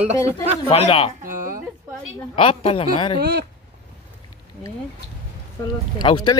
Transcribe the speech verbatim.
Falda. Ah, para la madre. ¿A usted le